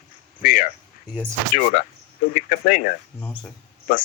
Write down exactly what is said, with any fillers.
Fair, जोड़ा, कोई दिक्कत नहीं ना? No sir.